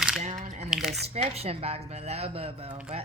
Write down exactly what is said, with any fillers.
down in the description box below, below, below.